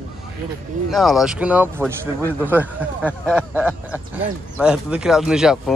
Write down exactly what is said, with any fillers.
Europeu. Não, lógico que não, pô, distribuidor. Mas é tudo criado no Japão.